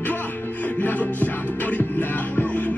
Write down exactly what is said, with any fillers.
나도 참 어린다.